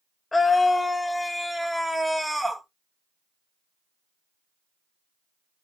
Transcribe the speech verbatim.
(no speech)